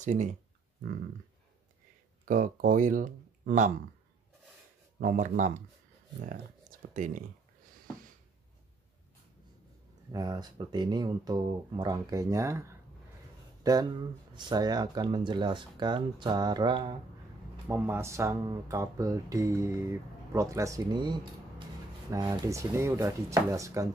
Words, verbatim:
Sini. Hmm. Ke koil enam. Nomor enam. Ya, seperti ini. Ya, seperti ini untuk merangkainya. Dan saya akan menjelaskan cara memasang kabel di plotless ini. Nah, di sini udah dijelaskan